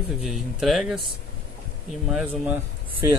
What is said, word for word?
de entregas e mais uma ferramenta